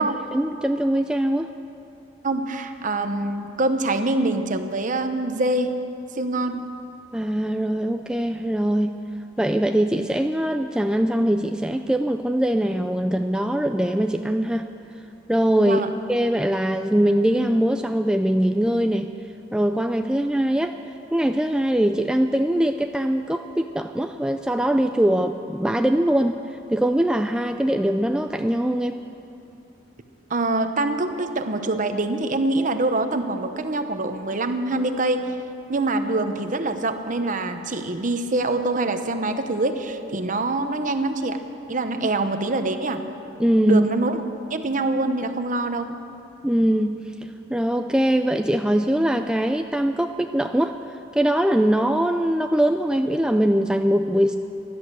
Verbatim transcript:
Bánh chấm chung với chao á. Không, à, cơm cháy Ninh Bình chấm với uh, dê siêu ngon. À rồi, ok rồi. Vậy vậy thì chị sẽ Chẳng ăn xong thì chị sẽ kiếm một con dê nào gần gần đó rồi để mà chị ăn ha. Rồi, Vâng ạ. ok vậy là mình đi ham múa xong về mình nghỉ ngơi này. Rồi qua ngày thứ hai á. Cái ngày thứ hai thì chị đang tính đi cái Tam Cốc Bích Động á, với sau đó đi chùa Bái Đính luôn. Thì không biết là hai cái địa điểm đó nó cạnh nhau không em? Ờ, Tam Cốc Bích Động và chùa Bái Đính thì em nghĩ là đâu đó tầm khoảng độ cách nhau khoảng độ mười lăm hai mươi cây. Nhưng mà đường thì rất là rộng nên là chị đi xe ô tô hay là xe máy các thứ ấy thì nó nó nhanh lắm chị ạ. Ý là nó èo một tí là đến ạ. Ừ. Đường nó nối tiếp với nhau luôn thì là không lo đâu. Ừ. Rồi ok, vậy chị hỏi xíu là cái Tam Cốc Bích Động á, cái đó là nó nó lớn không em? Ý là mình dành một buổi